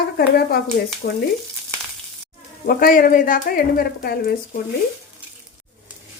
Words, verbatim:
కరివేపాకు వేసుకోండి. ఒక ఇరవై దాకా ఎండుమిరపకాయలు వేసుకోండి.